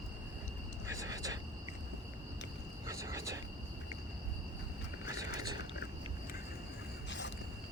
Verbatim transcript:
가자 가자 가자 가자 가자 가자